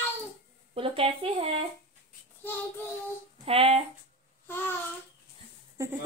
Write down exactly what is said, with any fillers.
बोलो कैसे है? है, है।